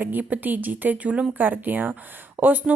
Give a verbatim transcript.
ਗਈ ਭਤੀਜੀ 'ਤੇ ਜ਼ੁਲਮ ਕਰਦਿਆਂ ਉਸ ਨੂੰ